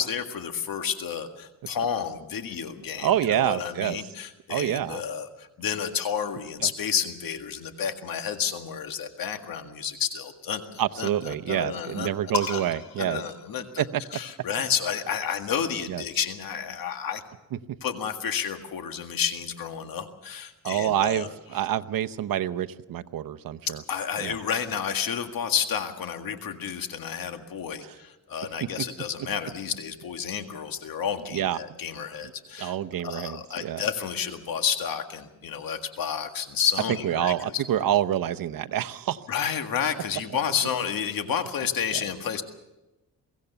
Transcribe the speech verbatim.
there for the first uh, Pong video game. Oh You know yeah, what I mean? yes. Oh And yeah. uh, then Atari and Yes. Space Invaders in the back of my head somewhere is that background music still. Dun, dun, dun, dun, Absolutely. dun, Yes. It dun, never goes dun, away. dun, Yes. dun, dun, dun. Right? So I, I, I know the Yes. addiction. I, I, I put my fair share of quarters in machines growing up. Oh, And uh, I've I- I've made somebody rich with my quarters, I'm sure. I, Yeah. I right now I should have bought stock when I reproduced and I had a boy. Uh, and I guess it doesn't matter these days, boys and girls, they're all game Yeah. head, gamer heads. All gamer Uh, heads. I Yeah. definitely should have bought stock in, you know, Xbox and I think we Sony, right? all I 'Cause think we're all realizing that now. right, right, because you bought Sony, you bought PlayStation and PlayStation